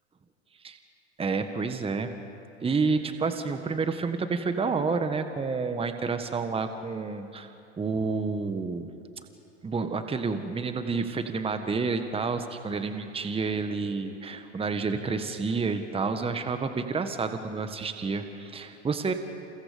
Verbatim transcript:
É, pois é. E, tipo assim, o primeiro filme também foi da hora, né? Com a interação lá com o... bo- aquele o menino de feito de madeira e tal, que quando ele mentia, ele... o nariz dele crescia e tal. Eu achava bem engraçado quando eu assistia. Você